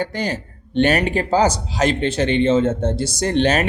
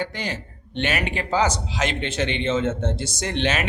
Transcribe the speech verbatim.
कहते हैं, लैंड के पास हाई प्रेशर एरिया हो जाता है, जिससे लैंड